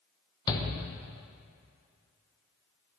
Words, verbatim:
(no speech)